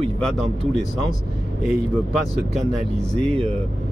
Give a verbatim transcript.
Il va dans tous les sens et il ne veut pas se canaliser euh,